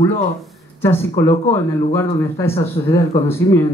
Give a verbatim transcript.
ya se colocó en el lugar donde está esa sociedad del conocimiento.